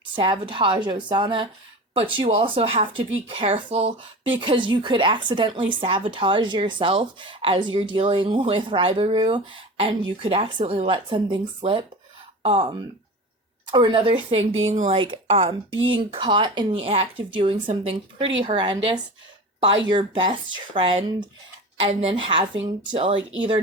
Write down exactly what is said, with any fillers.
sabotage Osana, but you also have to be careful because you could accidentally sabotage yourself as you're dealing with Raibaru, and you could accidentally let something slip. Um, or another thing being like um, being caught in the act of doing something pretty horrendous by your best friend, and then having to like either